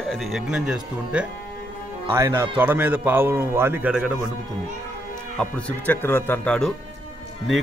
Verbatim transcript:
అది యజ్ఞం చేస్తూ ఉంటే ఆయన తొడ మీద పావురం వాలి గడగడ వణుకుతుంది. అప్పుడు శివ చక్రవర్తి అంటాడు, నీ